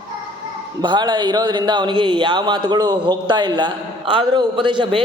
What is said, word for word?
ಬಹಳ ಇರೋದರಿಂದ ಅವನಿಗೆ ಯಾವ ಮಾತುಗಳು ಹೋಗ್ತಾ ಇಲ್ಲ. ಆದರೂ ಉಪದೇಶ ಬೇಗ